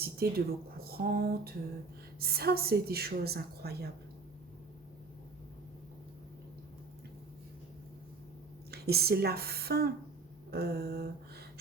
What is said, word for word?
de l'eau courante, ça c'est des choses incroyables. Et c'est la fin, euh,